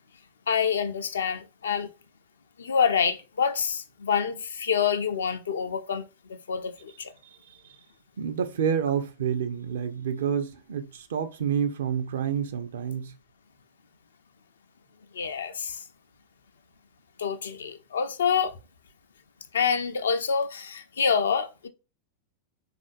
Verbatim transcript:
I understand. Um, you are right. What's one fear you want to overcome before the future? The fear of failing, like because it stops me from trying sometimes. Yes, totally. Also, and also here